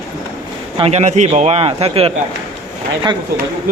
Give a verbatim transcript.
ทางเจ้าหน้าที่บอกว่าถ้าเกิดถ้าสูงอายุ